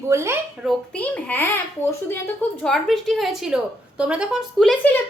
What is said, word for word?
বললে রক্তিম, হ্যাঁ পরশু দিনে তো খুব ঝড় বৃষ্টি হয়েছিল, তোমরা তখন স্কুলে ছিলে